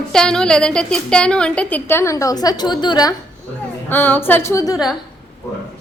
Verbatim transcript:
తిట్టాను లేదంటే తిట్టాను అంటే తిట్టాను అంట. ఒకసారి చూద్దురా, ఒకసారి చూద్దురా.